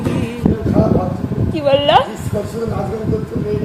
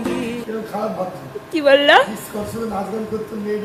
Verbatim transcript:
কি বললো?